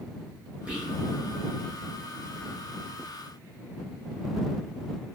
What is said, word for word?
B.